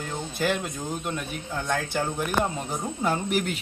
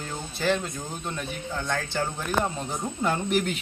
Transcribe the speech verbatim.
એવું છે જોયું તો નજીક લાઇટ ચાલુ કરી દો. આ મગરનું નાનું બેબી છે.